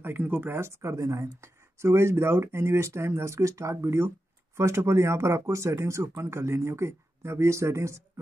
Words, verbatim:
Icon को press कर देना है। So guys without any waste time let's go start video. First of all यहाँ पर आपको सेटिंग्स ओपन कर लेनी है। ओके, यहाँ पर ये सेटिंग्स